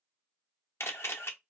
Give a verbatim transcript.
(no speech)